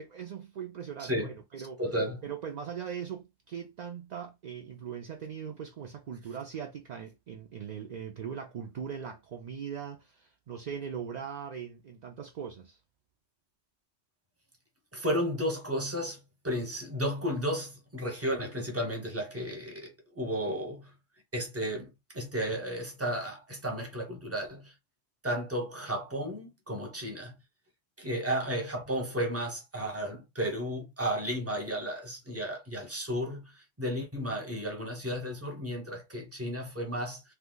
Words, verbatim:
Eso fue impresionante, Sí, bueno, pero, total. pero pues más allá de eso, ¿qué tanta eh, influencia ha tenido pues como esta cultura asiática en, en- en el, en el Perú, en la cultura, en la comida, no sé, en el obrar, en, en tantas cosas? Fueron dos cosas, princi- dos, cul- dos regiones principalmente es las que hubo este, este, esta, esta mezcla cultural, tanto Japón como China. Que ah, eh, Japón fue más al Perú, a Lima y, a las, y, a- y al sur de Lima y algunas ciudades del sur, mientras que China fue más